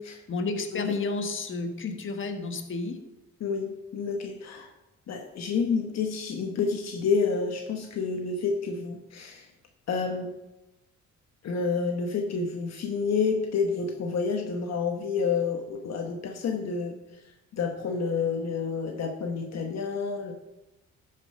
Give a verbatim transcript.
mon expérience, heu, culturelle dans ce pays. Oui, mmh, OK. Bah, j'ai une petite une petite idée, heu, je pense que le fait que vous, hem, heu, le fait que vous filmiez peut-être votre voyage donnera envie, heu, aux à d'autres personnes de d'apprendre, heu, le d'apprendre l'italien,